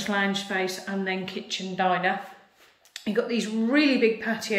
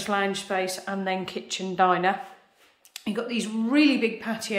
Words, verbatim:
lounge space and then kitchen diner. You've got these really big patio